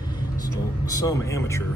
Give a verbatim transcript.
So some amateur